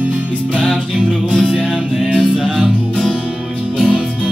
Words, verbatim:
і справжнім друзям не забудь.